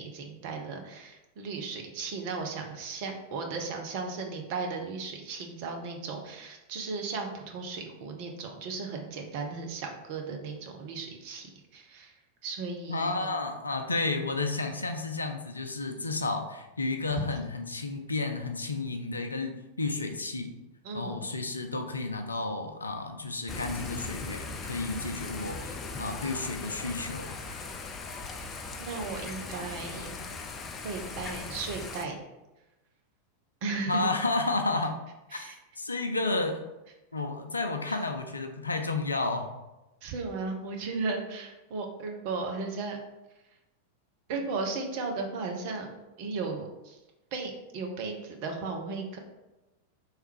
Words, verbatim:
已经带了滤水器，那我想象我的想象是你带的滤水器，你知道那种就是像普通水壶那种，就是很简单很小个的那种滤水器，所啊以啊，对，我的想象是这样子，就是至少有一个很很轻便、很轻盈的一个滤水器，然后我嗯随时都可以拿到啊、就是干净的水，可以解决我啊、兑水的需求。那我应该会带睡袋。啊，哈哈哈，是一个我在我看来，我觉得不太重要。是吗？我觉得我如果很像，如果我睡觉的话，很像有被有被子的话，我会